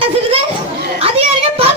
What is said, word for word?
அதிகாரிகள்